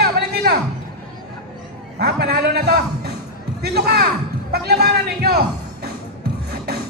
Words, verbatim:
Balik dito. Ha, panalo na to. Dito ka. Paglabanan ninyo.